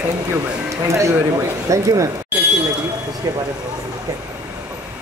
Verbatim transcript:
Thank you ma'am, thank you very much. Thank you ma'am. कैसी लगी उसके बारे में?